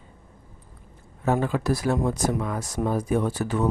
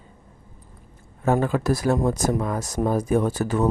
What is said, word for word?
রান্না করতেছিলাম হচ্ছে মাছ মাছ দিয়ে হচ্ছে ধুম